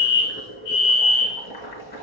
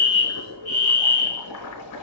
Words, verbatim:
(no speech)